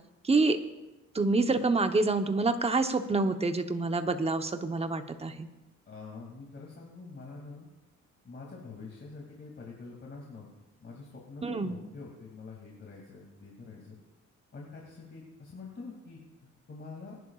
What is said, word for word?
की तुम्ही जर का मागे जाऊन तुम्हाला काय स्वप्न होते जे तुम्हाला बदलावसं तुम्हाला वाटत आहे? अ, मी खरं सांगू मला ना, माझ्या भविष्यासाठी काही परिकल्पनाच नव्हती. माझे स्वप्न खूप हं. मोठे होते. मला हे करायचंय, ते करायचंय. पण त्याच्यासाठी एक असं म्हणतो ना, की तुम्हाला